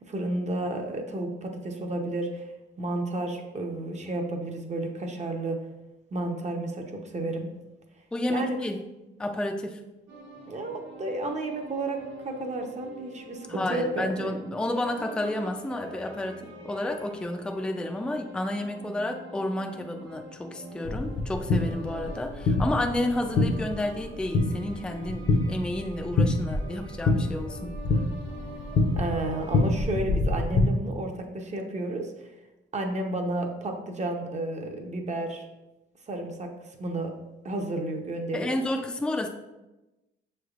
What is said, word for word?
Fırında tavuk patates olabilir. Mantar e, şey yapabiliriz, böyle kaşarlı mantar mesela çok severim. Bu yemek Yani değil. Aparatif. ne o da ana yemek olarak kakalarsan hiçbir sıkıntı Hayır, yok bence yani. onu, onu bana kakalayamazsın. O bir aparatif olarak okey, onu kabul ederim ama ana yemek olarak orman kebabını çok istiyorum. Çok severim bu arada. Ama annenin hazırlayıp gönderdiği değil. Senin kendin emeğinle, uğraşınla yapacağın bir şey olsun. Ee, Ama şöyle, biz annemle bunu ortaklaşa yapıyoruz. Annem bana patlıcan, e, biber, sarımsak kısmını hazırlıyor, E, En gönderiyor. zor kısmı orası.